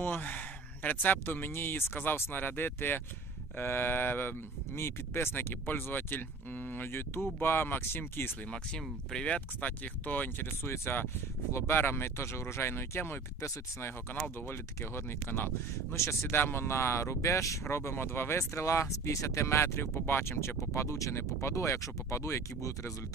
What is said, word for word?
Рецепту мені сказав снарядити е, мій підписник і пользователь Ютуба Максим Кислий. Максим, привіт. Кстати, хто інтересується флоберами, теж урожайною темою, підписуйтесь на його канал, доволі таки годний канал. Ну, зараз йдемо на рубеж, робимо два вистріла з п'ятдесяти метрів, побачимо, чи попаду, чи не попаду, а якщо попаду, які будуть результати.